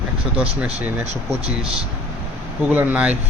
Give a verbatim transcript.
একশো দশ মেশিন, একশো পঁচিশ, ওগুলোর নাইফ